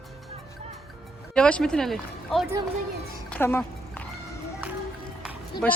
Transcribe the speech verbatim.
Yavaş Metin Ali. Ortamıza geç. Tamam.